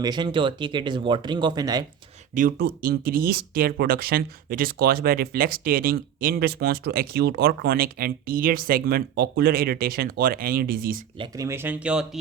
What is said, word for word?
inflammation जो होती है कि it is watering of an eye due to increased tear production which is caused by reflex tearing in response to acute or chronic anterior segment ocular irritation or any disease. Lacrimation क्या होती है?